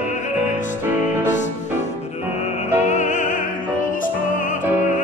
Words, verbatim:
(no speech)